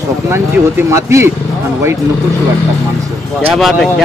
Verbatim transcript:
स्वप्नांची होती माती आणि वाईट नकोशी वाटतात माणसं. क्या बात आहे.